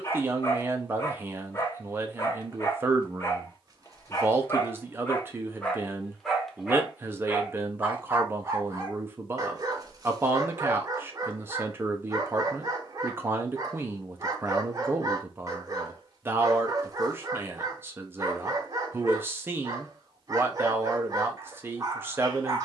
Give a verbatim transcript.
the young man by the hand and led him into a third room, vaulted as the other two had been, lit as they had been by a carbuncle in the roof above. Upon the couch in the center of the apartment reclined a queen with a crown of gold upon her head. "Thou art the first man," said Zadok, "who has seen what thou art about to see for seven and